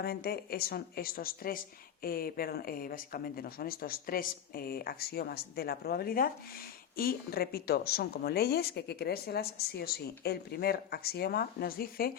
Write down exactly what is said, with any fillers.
Básicamente son estos tres, eh, perdón, eh, básicamente no son estos tres eh, axiomas de la probabilidad. Y repito, son como leyes que hay que creérselas sí o sí. El primer axioma nos dice